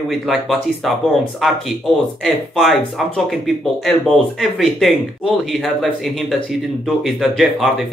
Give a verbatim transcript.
with like Batista bombs, Archie, Oz, F fives, I'm talking people, elbows, everything. All he had left in him that he didn't do is the Jeff Hardy